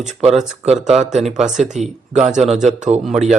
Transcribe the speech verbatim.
પૂછપરછ કરતા તેની પાસેથી ગાંજાનો જથ્થો મળી આવ્યો।